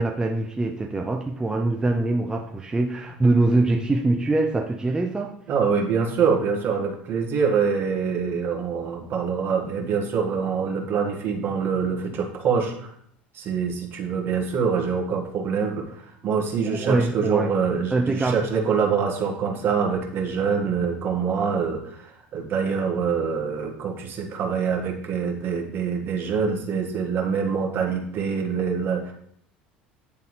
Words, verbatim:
la planifier, et cetera, qui pourra nous amener, nous rapprocher de nos objectifs mutuels. Ça te dirait ça? Ah oui, bien sûr, bien sûr, avec plaisir. Et on parlera, et bien sûr, on le planifie dans le, le futur proche, si, si tu veux, bien sûr, j'ai aucun problème. Moi aussi, je Oui, cherche toujours, ouais. euh, je, je Impeccable. cherche des collaborations comme ça avec des jeunes euh, comme moi. euh, D'ailleurs, euh, quand tu sais travailler avec euh, des, des, des jeunes, c'est c'est la même mentalité, les- la-